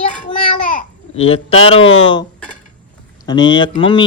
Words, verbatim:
એક મારે એક તારો અને એક મમ્મી